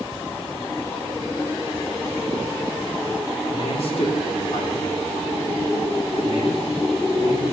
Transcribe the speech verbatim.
Next,